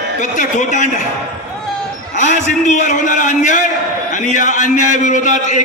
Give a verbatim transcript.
फक्त थोतांड. आज हिंदूवर होणारा अन्याय आणि या अन्यायाविरोधात एक